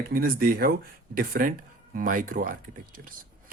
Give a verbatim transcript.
means they have different microarchitectures.